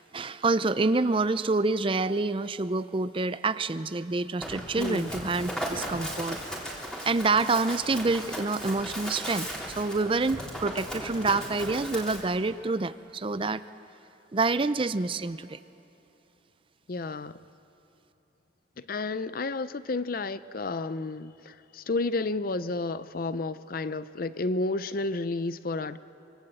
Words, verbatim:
Also, Indian moral stories rarely, you know, sugar-coated actions. Like they trusted children to handle discomfort, and that honesty built, you know, emotional strength. So we weren't protected from dark ideas; we were guided through them. So that guidance is missing today. Yeah. And I also think like um, storytelling was a form of kind of like emotional release for our